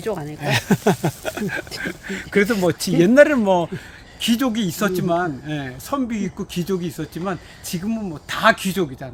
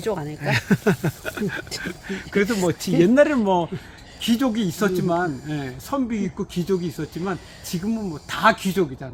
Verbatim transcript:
쪽 아닐까? 그래도 뭐 옛날에는 뭐 귀족이 있었지만 예, 선비 있고 귀족이 있었지만 지금은 뭐 다 귀족이잖아.